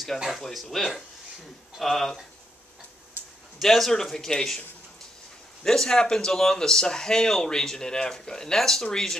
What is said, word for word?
got no place to live. Uh, desertification. This happens along the Sahel region in Africa, and that's the region